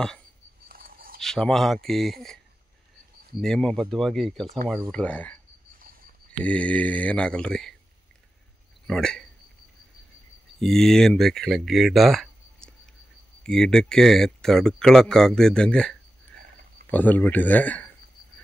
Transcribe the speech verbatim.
ಶ್ರಮ ಹಾಕಿ ನಿಯಮಬದ್ಧವಾಗಿ ಕೆಲಸ ಮಾಡಿಬಿಟ್ರೆ ಏನಾಗಲ್ಲ ರೀ. ನೋಡಿ ಏನು ಬೇಕು ಹೇಳಿ, ಗಿಡ ಗಿಡಕ್ಕೆ ತಡ್ಕೊಳಕ್ಕಾಗದೇ ಇದ್ದಂಗೆ ಫಸಲು ಬಿಟ್ಟಿದೆ.